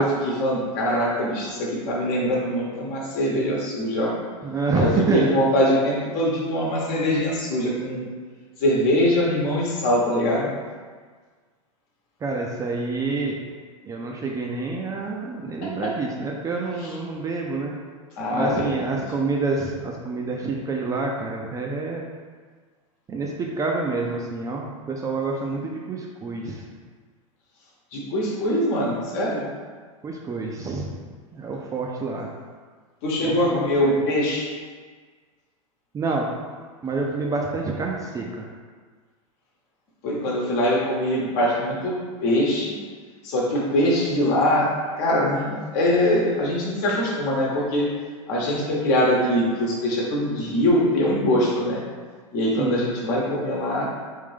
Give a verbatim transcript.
fiquei falando, caraca, bicho, isso aqui tá me lembrando muito uma cerveja suja, ó. Eu fiquei com vontade o tempo todo de tomar uma cervejinha suja, com cerveja, limão e sal, tá ligado? Cara, isso aí eu não cheguei nem a nem lembrar disso, né? Porque eu não, não bebo, né? Ah, mas assim, as comidas, as comidas típicas de lá, cara, é, é inexplicável mesmo, assim, ó. O pessoal lá gosta muito de cuscuz. De cuscuz, mano? Sério? Cuscuz. É o forte lá. Tu chegou a comer o peixe? Não, mas eu comi bastante carne seca. Foi quando eu fui lá eu comi praticamente peixe. Só que o peixe de lá, cara, é, a gente não se acostuma, né? Porque a gente que é criado aqui, que os peixes é tudo de rio, tem um gosto, né? E aí quando a gente vai comer lá,